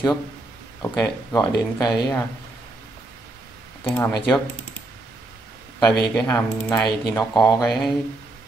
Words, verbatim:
trước. Ok, gọi đến cái cái hàm này trước. Tại vì cái hàm này thì nó có cái